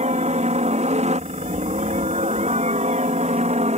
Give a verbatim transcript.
(no speech)